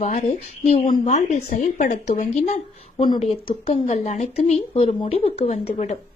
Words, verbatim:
வாறு நீ உன் வாழ்வில் செயல்பட துவங்கினால் உன்னுடைய துக்கங்கள் அனைத்துமே ஒரு முடிவுக்கு வந்துவிடும்.